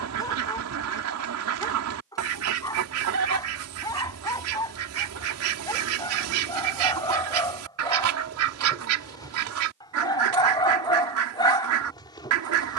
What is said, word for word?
(no speech)